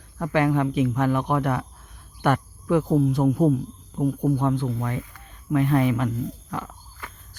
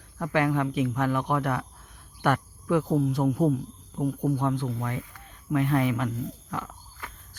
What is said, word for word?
ถ้าแปลงทำกิ่งพันธุ์เราก็จะตัดเพื่อคุมทรงพุ่มคุมคุมความสูงไว้ไม่ให้มัน